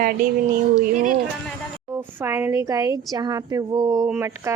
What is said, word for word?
Ready भी नहीं हुई हूँ। तो फाइनली गाइस जहाँ पे वो मटका